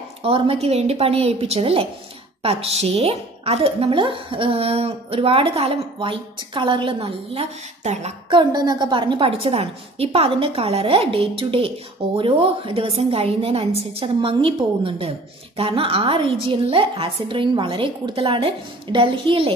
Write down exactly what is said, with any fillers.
ഓർമ്മയ്ക്ക് വേണ്ടി പണി കഴിപ്പിച്ചതല്ലേ. പക്ഷേ അത് നമ്മൾ ഒരുപാട് കാലം വൈറ്റ് കളറിൽ നല്ല തിളക്കമുണ്ടെന്നൊക്കെ പറഞ്ഞ് പഠിച്ചതാണ്. ഇപ്പം അതിൻ്റെ കളറ് ഡേ ടു ഡേ ഓരോ ദിവസം കഴിയുന്നതിനനുസരിച്ച് അത് മങ്ങിപ്പോകുന്നുണ്ട്. കാരണം ആ റീജിയനിൽ ആസിഡ് റെയിൻ വളരെ കൂടുതലാണ്. ഡൽഹിയിലെ